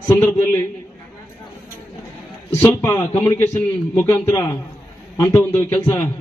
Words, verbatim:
ಸಂದರ್ಭದಲ್ಲಿ ಸ್ವಲ್ಪ ಕಮ್ಯುನಿಕೇಶನ್ ಮುಖಾಂತರ ಅಂತ ಒಂದು ಕೆಲಸ